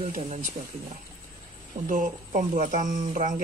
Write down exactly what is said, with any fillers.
dan lain sebagainya. Untuk pembuatan rangkaian